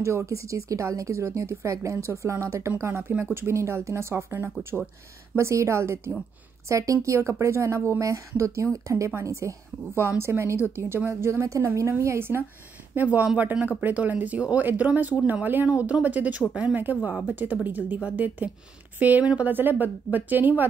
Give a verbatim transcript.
जो और किसी चीज़ की डालने की ज़रूरत नहीं होती, फ्रेगरेंस और फलाना तो टमकाना, फिर मैं कुछ भी नहीं डालती, ना सॉफ्टनर ना कुछ और, बस ये डाल देती हूँ। सेटिंग की और कपड़े जो है ना वो मैं धोती हूँ ठंडे पानी से, वार्म से मैं नहीं धोती हूँ। जब मैं जो मैं इतने नवी नवी आई सी ना, मैं वार्म वाटर ना कपड़े धो लेंदी सी। और इधरों मैं सूट नवा लिया, उधरों बच्चे तो छोटा है, मैं क्या वाह बच्चे तो बड़ी जल्दी वधदे इत्थे। फिर मैनूं पता चलिया बच्चे नहीं वध